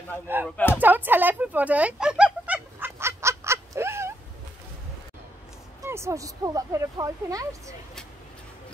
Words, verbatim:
know more about. Don't tell everybody. Yeah, so I just pulled that bit of piping out.